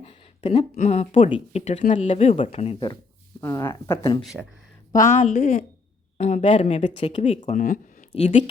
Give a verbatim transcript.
പിന്നെ പൊടി ഇട്ടിട്ട് നല്ല വേവ് പെട്ടണം ഇത് പത്ത് നിമിഷം പാല് ಬೇರೆ ಮೇ ಬೆಚ್ಚಕ್ಕೆ ಬೇಯ್ಕೊಣು ಇದಕ್ಕೆ